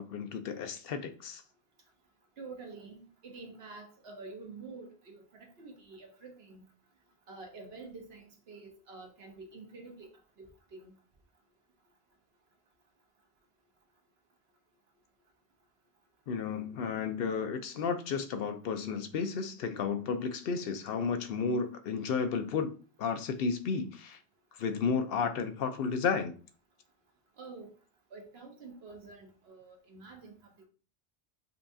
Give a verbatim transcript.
into the aesthetics. Totally. It impacts uh, your mood, your productivity, everything. Uh, a well designed space uh, can be incredibly uplifting. You know, and uh, it's not just about personal spaces. Think about public spaces. How much more enjoyable would our cities be with more art and thoughtful design? Oh, a thousand percent. Uh, imagine public